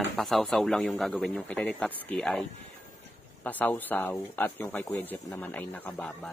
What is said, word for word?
Pasawsaw lang yung gagawin. Yung kay Tatay Tatsuki ay pasawsaw at yung kay Kuya Jeff naman ay nakababad.